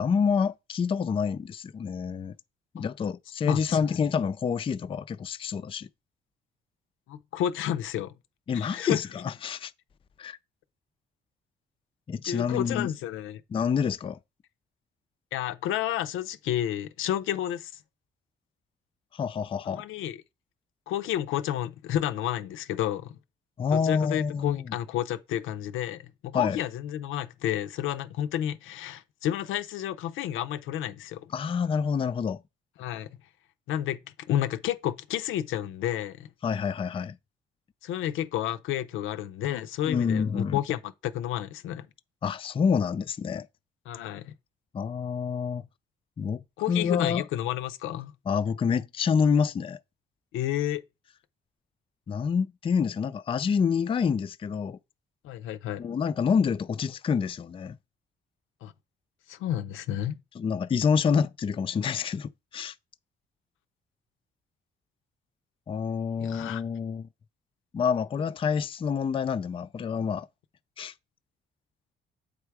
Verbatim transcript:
あんま聞いたことないんですよね。で、あと、誠あ、す司さん的に多分コーヒーとか結構好きそうだし。僕、紅茶なんですよ。え、マジですか？え、ち自分なみに、紅茶なんですよね。なんでですか？いや、これは正直、消去法です。はははあまは。り、コーヒーも紅茶も普段飲まないんですけど、あどちらかというとコーヒー、あの、紅茶っていう感じで、もうあ、コーはい。ヒーは全然飲まなくて、それはなんか本当に自分の体質上カフェインがあんまり取れないんですよ。ああ、なるほどなるほど。はい。なんで、もうなんか結構効きすぎちゃうんで、はいはいはいはい。そういう意味で結構悪影響があるんで、そういうう意味でもうコーん。ヒーは全く飲まないですね。あ、そうなんですね。はい。ああ、コーヒー普段よ僕は、く飲まれますか？あ、僕めっちゃ飲みますね。ええなんて言うんですか、なんか味苦いんですけど、はいはいはい。こうなんか飲んでると落ち着くんですよね。あ、そうなんですね。ちょっとなんか依存症になってるかもしれないですけど。あいやー、あ、まあまあ、これは体質の問題なんで、まあ、これはまあ、